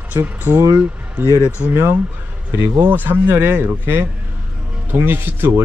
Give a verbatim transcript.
즉 둘, 이 열에 두 명, 그리고 삼 열에 이렇게 독립 시트